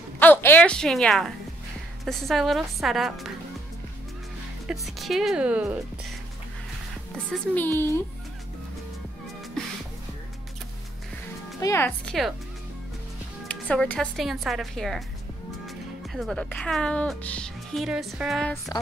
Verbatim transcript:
Oh, Airstream, yeah. This is our little setup. It's cute. This is me. But yeah, it's cute. So we're testing inside of here. Has a little couch, heaters for us.